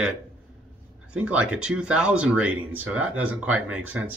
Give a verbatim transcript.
I think like a two thousand rating, so that doesn't quite make sense.